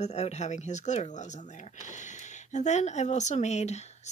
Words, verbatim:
without having his glitter gloves on there. And then I've also made